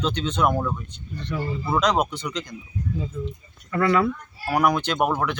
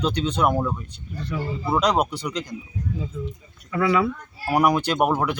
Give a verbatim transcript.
জ্যোতিবিশ্বর আমলে হয়েছে, পুরোটাই বক্রেশ্বরকে কেন্দ্র। আপনার নাম? আমার নাম হচ্ছে বাবুল ভট্টাচার্য।